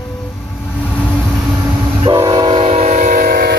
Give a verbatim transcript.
(no speech)